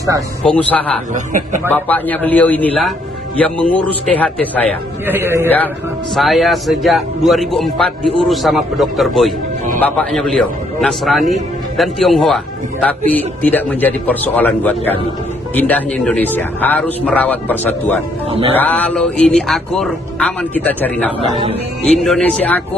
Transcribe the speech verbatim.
pengusaha. Bapaknya beliau inilah yang mengurus T H T saya. Ya, ya, ya. Ya, saya sejak dua ribu empat diurus sama Dokter Boy. Bapaknya beliau Nasrani dan Tionghoa, tapi tidak menjadi persoalan buat kami. Indahnya Indonesia harus merawat persatuan. Amen. Kalau ini akur, aman kita cari nafkah. Indonesia akur.